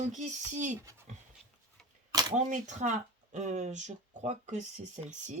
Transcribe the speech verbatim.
Donc ici, on mettra, euh, je crois que c'est celle-ci.